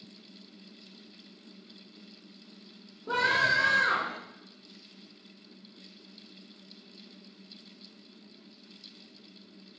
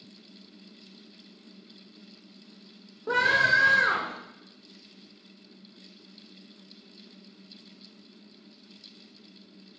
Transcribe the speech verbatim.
(no speech)